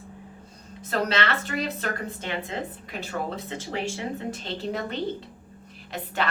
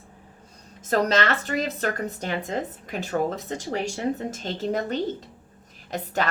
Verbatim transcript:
So mastery of circumstances, control of situations, and taking the lead. Establish